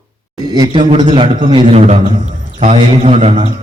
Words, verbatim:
ഏറ്റവും കൂടുതൽ അടുപ്പം ഇതിനോടാണ്, കായലിനോടാണ്.